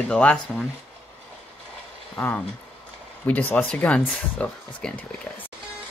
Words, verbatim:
The last one, um, we just lost our guns, so let's get into it, guys.